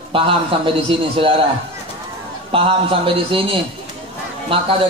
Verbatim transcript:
Paham sampai di sini, saudara? Paham sampai di sini? Maka